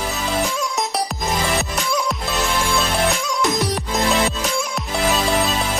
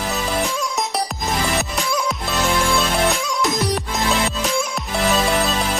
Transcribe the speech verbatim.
(no speech)